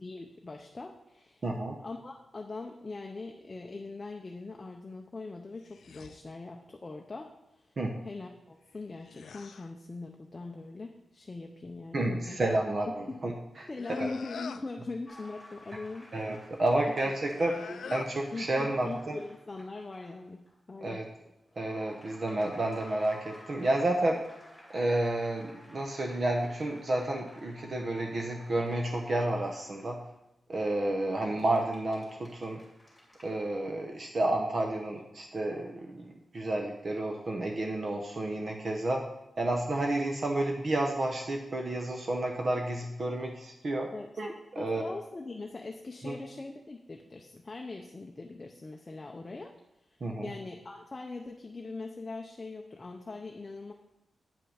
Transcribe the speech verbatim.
değil başta. Hı hı. Ama adam yani e, elinden geleni ardına koymadı ve çok güzel işler yaptı orada. Hı. Helal olsun gerçekten, kendisini de buradan böyle şey yapayım yani. Hı. Selamlar buradan. Evet. Selamlıyorum kulaklarım çınlattım adamın. Evet. Ama gerçekten hem çok şey İlginç anlattı. insanlar var yani. Hala. Evet. Evet, evet. Biz de me- ben de merak ettim. Yani zaten eee, nasıl söyleyeyim, yani bütün zaten ülkede böyle gezip görmeye çok yer var aslında. Eee, hani Mardin'den tutun, eee, işte Antalya'nın işte güzellikleri olsun, Ege'nin olsun yine keza. Yani aslında her yer insan böyle bir yaz başlayıp böyle yazın sonuna kadar gezip görmek istiyor. Evet. Sadece Eee, Yaz da değil. Mesela hı, Eskişehir'e şeyde de gidebilirsin. Her mevsim gidebilirsin mesela oraya. hı, hı. Yani Antalya'daki gibi mesela şey yoktur. Antalya inanılmaz